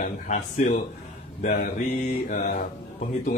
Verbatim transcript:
Dan hasil dari uh, penghitungan